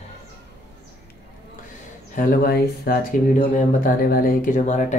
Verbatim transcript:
hello guys, आज की video में हम बताने वाले हैं कि जो हमारा